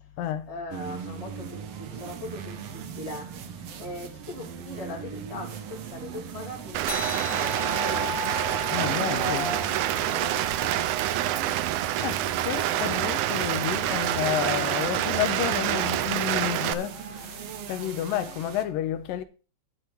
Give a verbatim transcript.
eh. Eh, sono molto sensibili, sono fotosensibile. Eh, ti devo dire la verità, questa le devo pagare. Capito? Ma ecco, magari per gli occhiali